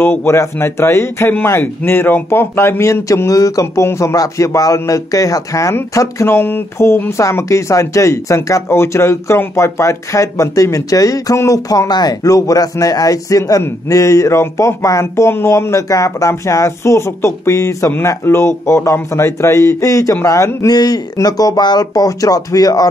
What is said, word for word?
บริษัทในไตรเข้มใหม่ในรองป้อได้เมียนจมงือกำปงสำหรับเชียบาลในเกหฐานทัดขนมภูมิสามัคคีสานจีสังกัดโอเจอร์กรงปล่อยไปแคดบันตีเมียนจีขนมนุพองได้ลูกบริษัทในไอเซียงเอินในรองป้อบานป้อมนวมในการประดามชาสู้สุกตุกปีสำนักลูกโอดอมสนไตรอีจำร้านในนโกบาลปอจรอทเวีย